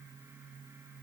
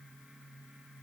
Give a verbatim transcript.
(no speech)